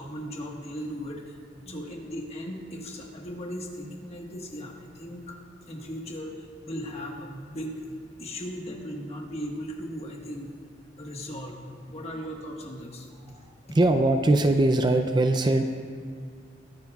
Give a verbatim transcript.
government job, they'll do it. So at the end, if so- everybody is thinking like this, yeah, I think in future we'll have a big issue that will not be able to, I think, resolve. What are your thoughts on this? Yeah, what you said is right. Well said.